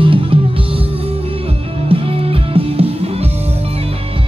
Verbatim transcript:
(no speech)